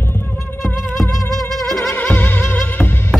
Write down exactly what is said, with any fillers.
(no speech)